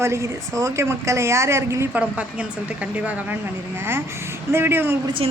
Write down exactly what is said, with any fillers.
வலிக்குது. So okay மக்களை, யார் யார் கில்லி படம் பார்த்தீங்கன்னு சொல்லிட்டு கண்டிப்பாக கமெண்ட் பண்ணிடுங்க. இந்த வீடியோ உங்களுக்கு பிடிச்சி